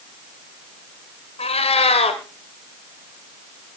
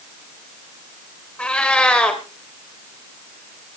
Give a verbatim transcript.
(no speech)